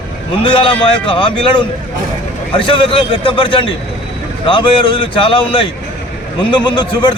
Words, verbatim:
ముందుగా మా యొక్క హామీలను హర్షం వ్యక్తపరచండి. రాబోయే రోజులు చాలా ఉన్నాయి, ముందు ముందు చూపెడతాం.